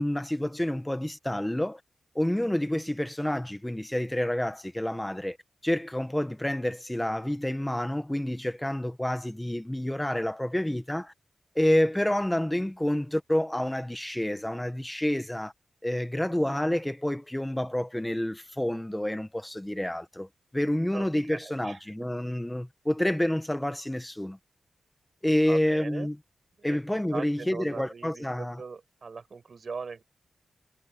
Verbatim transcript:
una situazione un po' di stallo, ognuno di questi personaggi, quindi sia i tre ragazzi che la madre, cerca un po' di prendersi la vita in mano, quindi cercando quasi di migliorare la propria vita, ehm, però andando incontro a una discesa, una discesa, ehm, graduale che poi piomba proprio nel fondo e non posso dire altro. Per ognuno dei Okay, personaggi, non potrebbe non salvarsi nessuno. va bene. Ehm, e E poi mi volevi infatti chiedere non arrivi qualcosa proprio alla conclusione.